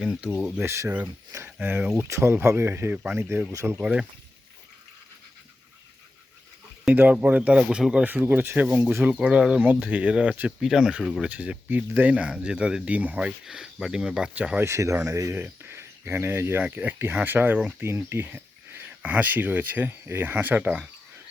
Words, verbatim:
কিন্তু বেশ উচ্ছলভাবে সে পানিতে গোসল করে। পানি দেওয়ার পরে তারা গোসল করা শুরু করেছে এবং গোসল করার মধ্যে এরা হচ্ছে পিটানো শুরু করেছে, যে পিট দেয় না, যে তাদের ডিম হয় বা ডিমের বাচ্চা হয় সে ধরনের। এই এখানে যে একটি হাঁসা এবং তিনটি হাঁসি রয়েছে, এই হাঁসাটা